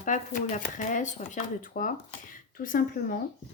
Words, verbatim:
pas courir après, sois fière de toi, tout simplement.